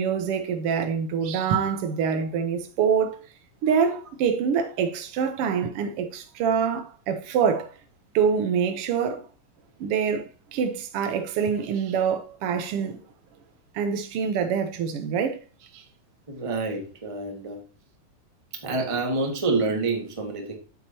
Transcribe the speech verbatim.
music, if they are into dance, if they are into any sport, they are taking the extra time and extra effort to make sure their kids are excelling in the passion and the stream that they have chosen, right? Right, and uh, I, I'm also learning so many things